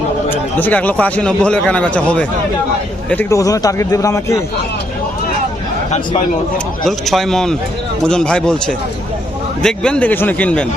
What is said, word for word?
দর্শক এক লক্ষ আশি নব্বই হলে কেনা বেচা হবে। এটা একটু ওজনের টার্গেট দেবেন আমাকে? দর্শক ছয় মন ওজন ভাই বলছে, দেখবেন দেখে শুনে কিনবেন।